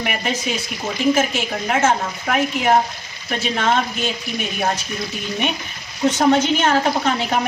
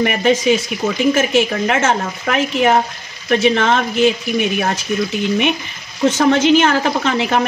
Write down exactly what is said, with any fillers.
मैदे से इसकी कोटिंग करके एक अंडा डाला, फ्राई किया। तो जनाब ये थी मेरी आज की रूटीन में। कुछ समझ ही नहीं आ रहा था पकाने का।